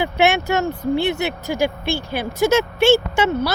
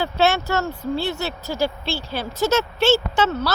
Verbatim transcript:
the Phantom's music to defeat him, to defeat the monster.